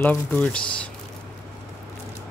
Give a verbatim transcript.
Love tweets.